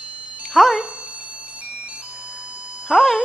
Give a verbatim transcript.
Hi. Hi.